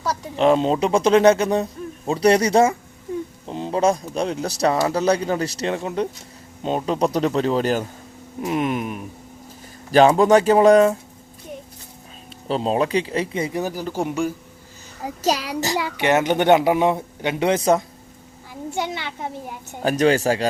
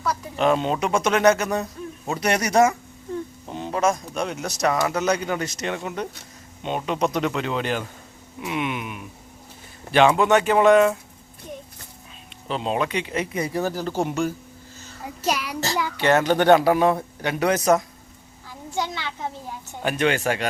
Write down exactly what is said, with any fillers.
ആ മോട്ടു പത്തുള്ളിനാക്കുന്നത് കൊടുത്തു. ഏത് ഇതാ അമ്പടാ, ഇതാ വലിയ സ്റ്റാൻഡല്ലാക്കിയിട്ടുണ്ട് ഇഷ്ടിനെ കൊണ്ട്. മോട്ടു പത്തുള്ളി പരിപാടിയാണ്. ജാമ്പ് ഒന്നാക്കിയ മോളെ. ഓ മോളൊക്കെ കഴിക്കുന്നുണ്ട്. രണ്ട് കൊമ്പ് ക്യാൻഡിൽ എന്നിട്ട് രണ്ടെണ്ണം. രണ്ടു വയസ്സാ അഞ്ചു വയസ്സാക്കാം.